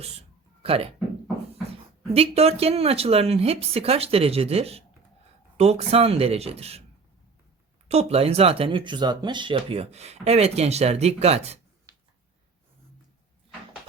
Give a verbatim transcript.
kare. Dikdörtgenin açılarının hepsi kaç derecedir? doksan derecedir. Toplayın, zaten üç yüz altmış yapıyor. Evet gençler, dikkat.